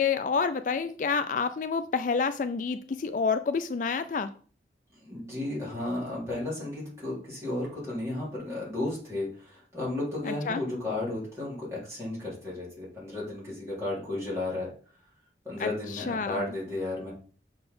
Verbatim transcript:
ए, और बताइए क्या आपने वो पहला संगीत किसी और को भी सुनाया था? जी, हाँ, पहला संगीत को किसी और को तो नहीं, हाँ, पर अ, दोस्त थे। तो हम लोग तो क्या है ना, अच्छा, वो जो कार्ड होते थे, उनको एक्सचेंज करते रहते थे। पंद्रह दिन किसी का कार्ड कोई चला रहा है, पंद्रह दिन अच्छा। कार्ड दे दे यार मैं